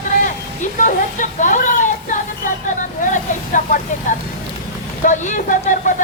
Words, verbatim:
ಇನ್ನೂ ಹೆಚ್ಚು ಗೌರವ ಹೆಚ್ಚಾಗುತ್ತೆ ಅಂತ ನಾನು ಹೇಳಕ್ಕೆ ಇಷ್ಟಪಡ್ತೀನಿ. ಸೊ ಈ ಸಂದರ್ಭದಲ್ಲಿ